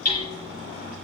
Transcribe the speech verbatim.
(no speech)